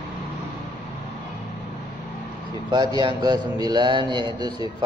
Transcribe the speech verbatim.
Sifat yang kesembilan yaitu sifat